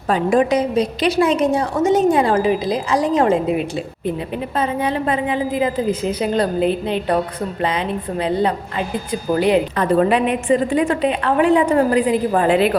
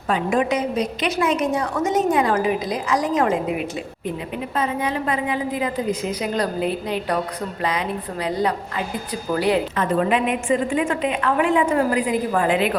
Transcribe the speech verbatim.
പണ്ടോട്ടെ vacation ആയി കഴിഞ്ഞാൽ ഒന്നില്ലെങ്കിൽ ഞാൻ അവളുടെ വീട്ടിൽ, അല്ലെങ്കിൽ അവൾ എൻ്റെ വീട്ടിൽ. പിന്നെ പിന്നെ പറഞ്ഞാലും പറഞ്ഞാലും തീരാത്ത വിശേഷങ്ങളും ലേറ്റ് നൈറ്റ് ടോക്സും പ്ലാനിങ്സും എല്ലാം അടിച്ച് പൊളിയായിരിക്കും. അതുകൊണ്ട് തന്നെ ചെറുതിലെ തൊട്ടേ അവളില്ലാത്ത മെമ്മറീസ് എനിക്ക് വളരെ